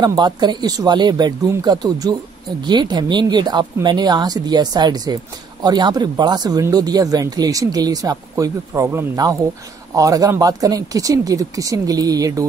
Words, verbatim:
हम बात करें इस वाले बेडरूम का, तो जो गेट है, मेन गेट आपको मैंने यहाँ से दिया है साइड से, और यहाँ पर बड़ा सा विंडो दिया है वेंटिलेशन के लिए, इसमें आपको कोई भी प्रॉब्लम ना हो। और अगर हम बात करें किचन की, तो किचन के लिए ये डोर